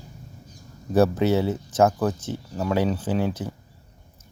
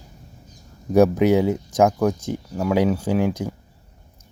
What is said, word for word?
Gabriel, Chakochi, നമ്മുടെ infinity,